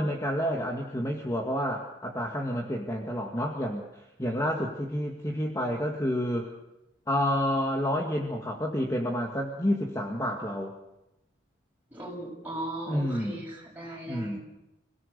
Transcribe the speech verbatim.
ในการแลกอันนี้คือไม่ชัวร์เพราะว่าอัตราค่าเงินมันเปลี่ยนแปลงตลอดเนาะอย่างอย่างล่าสุดที่พี่ที่พี่ไปก็คือเอ่อร้อยเยนของเขาก็ตีเป็นประมาณสักยี่สิบสามบาทเราโอ้อ๋ออืโอเคมค่ะได้อืได้ม